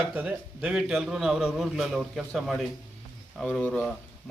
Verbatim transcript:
ಆಗ್ತದೆ. ದಯವಿಟ್ಟು ಎಲ್ಲರೂ ಅವರವ್ರ ಊರುಗಳಲ್ಲಿ ಅವ್ರು ಕೆಲಸ ಮಾಡಿ ಅವರವರ